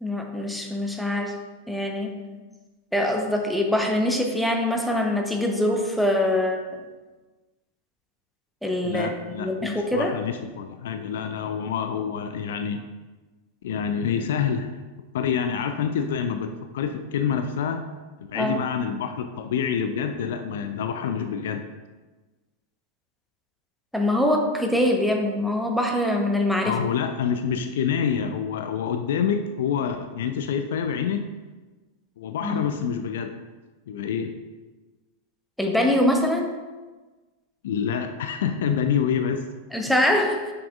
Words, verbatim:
لأ مش مش عارفة يعني آآ قصدك إيه بحر نشف يعني مثلًا نتيجة ظروف ال لأ، لأ، المناخ مش بحر وكده؟ نشف ولا حاجة، لا، لا، هو هو يعني يعني هي سهلة، فكّري يعني عارفة أنتِ زي ما بتفكّري في الكلمة نفْسها، ابعدي بقى آه. عن البحر الطبيعي اللي بجد لأ، ما ده بحر مش بجد. طَب ما هو كتاب يا ابني، ما هو بحر من ما المعرفة. هو لأ، مش مش كناية، هو هو قدّامِك هو يعني أنتِ شايفاه بعينِك، هو بحر إمم. بس مش بجد، يبقى إيه؟ البانيو مثلًا؟ لأ، بانيو إيه بس؟ مش عارفة.